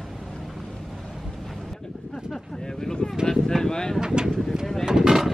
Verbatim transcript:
Yeah, we look at that too, mate.